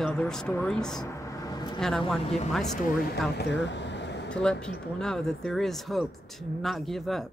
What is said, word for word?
other stories, and I want to get my story out there to let people know that there is hope, to not give up.